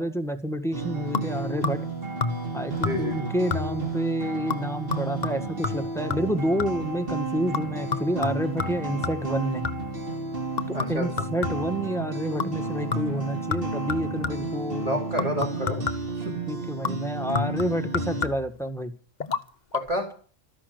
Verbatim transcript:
जो मैथमेटिशियन हुए थे आर्यभट्ट, आई थिंक उनके नाम पे ये नाम पड़ा था, ऐसा कुछ लगता है मेरे को। दो में कंफ्यूज हूँ मैं एक्चुअली, आर्यभट्ट या इनसेट वन में। तो अच्छा, इनसेट वन या आर्यभट्ट में से भाई कोई होना चाहिए। अभी अगर मेरे को लॉक करो लॉक करो ठीक है भाई, मैं आर्यभट्ट के साथ चला जाता हूँ भाई। पक्का?